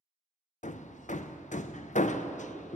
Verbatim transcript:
(no speech)